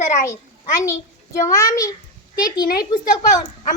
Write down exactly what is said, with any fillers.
तर आहेत आणि जेव्हा आम्ही ते तीनही पुस्तक पाहून